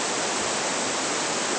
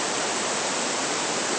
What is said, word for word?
(no speech)